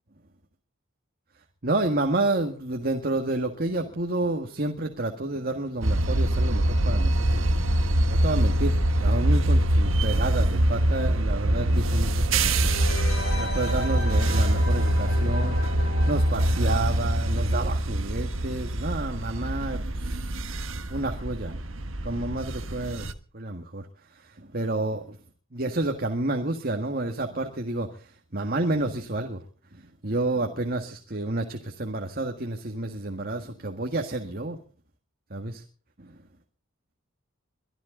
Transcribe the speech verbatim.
No, y mamá, dentro de lo que ella pudo, siempre trató de darnos lo mejor y hacer lo mejor para nosotros. No te voy a mentir, aún con sus pegadas de pata, la verdad hizo mucho por nosotros. Trató de darnos la mejor educación, nos paseaba, nos daba juguetes. No, mamá, una joya. Con mamá fue, fue la mejor. Pero, y eso es lo que a mí me angustia, ¿no? Esa parte, digo, mamá al menos hizo algo. Yo apenas, este, una chica está embarazada, tiene seis meses de embarazo, ¿qué voy a hacer yo? ¿Sabes?